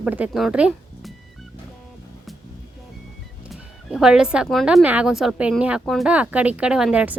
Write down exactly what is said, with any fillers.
ಬಿಡ್ತೈತೆ ನೋಡ್ರಿ. ಹೊಳ್ಳಿಸಿ ಹಾಕ್ಕೊಂಡು ಮ್ಯಾಗ ಒಂದು ಸ್ವಲ್ಪ ಎಣ್ಣೆ ಹಾಕ್ಕೊಂಡು ಆ ಕಡೆ ಈ ಕಡೆ ಒಂದೆರಡು